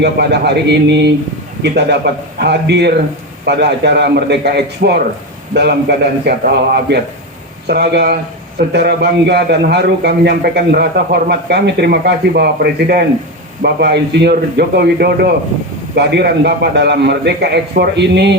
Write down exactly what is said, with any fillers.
Pada hari ini kita dapat hadir pada acara Merdeka Ekspor dalam keadaan sehat walafiat. Seraya secara bangga dan haru kami menyampaikan rasa hormat kami, terima kasih Bapak Presiden, Bapak Insinyur Joko Widodo, kehadiran Bapak dalam Merdeka Ekspor ini